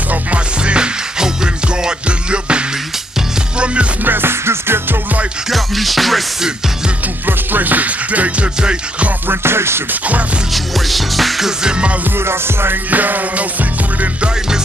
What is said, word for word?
of my sin, hoping God deliver me from this mess. This ghetto life got me stressing. Mental frustrations, day-to-day confrontations, crap situations. Cause in my hood I slang, yo, no secret indictments.